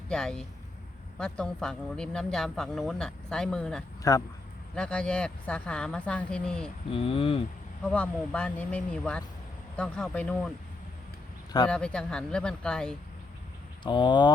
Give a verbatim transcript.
ใหญ่วัดตรงฝั่งริมน้ำยามฝั่งนู้นน่ะซ้ายมือน่ะครับแล้วก็แยกสาขามาสร้างที่นี่อืมเพราะว่าหมู่บ้านนี้ไม่มีวัดต้องเข้าไปนู่นเวลาไปจังหันแล้วมันไกลอ๋อ